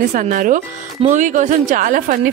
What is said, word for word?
అన్నారు. మూవీ కోసం చాలా ఫన్నీ